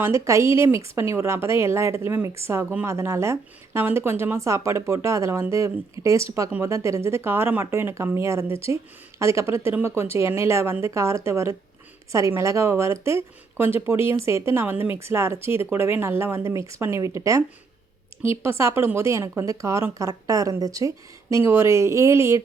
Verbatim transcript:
வந்து கையிலே மிக்ஸ் பண்ணி விட்றேன், அப்போ தான் எல்லா இடத்துலையுமே மிக்ஸ் ஆகும். அதனால் நான் வந்து கொஞ்சமாக சாப்பாடு போட்டு அதில் வந்து டேஸ்ட் பார்க்கும்போது தான் தெரிஞ்சது காரம் மட்டும் எனக்கு கம்மியாக இருந்துச்சு. அதுக்கப்புறம் திரும்ப கொஞ்சம் எண்ணெயில் வந்து காரத்தை வறு சாரி மிளகாவை வறுத்து கொஞ்சம் பொடியும் சேர்த்து நான் வந்து மிக்ஸில் அரைச்சி இது கூடவே நல்லா வந்து மிக்ஸ் பண்ணி விட்டுட்டேன். இப்போ சாப்பிடும்போது எனக்கு வந்து காரம் கரெக்டாக இருந்துச்சு. நீங்கள் ஒரு ஏழு எட்டு